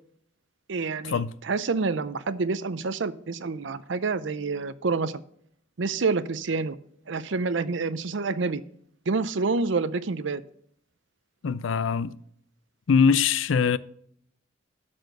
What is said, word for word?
يعني اتفضل. تحس ان لما حد بيسال مسلسل بيسال عن حاجه زي كوره مثلا، ميسي ولا كريستيانو، الافلام الاجنبي، المسلسل الاجنبي، جيم اوف ثرونز ولا بريكنج باد؟ انت مش